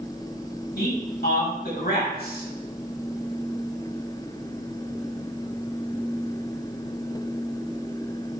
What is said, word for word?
Eat off the grass.